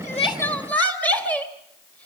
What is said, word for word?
(no speech)